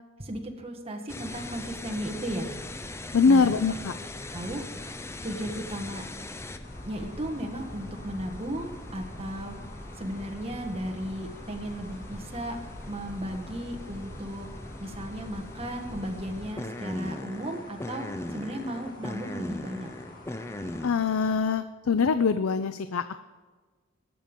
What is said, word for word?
sedikit frustasi tentang konsistennya itu ya. Benar benar Kak. Lalu tujuan utamanya itu memang untuk menabung atau sebenarnya dari pengen lebih bisa membagi untuk misalnya makan pembagiannya secara umum atau sebenarnya mau nabung lebih banyak? Uh, sebenarnya dua-duanya sih Kak.